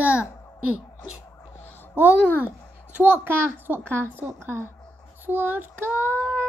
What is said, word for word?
Eh. Oh my. SWAT car, SWAT car, SWAT car, SWAT car.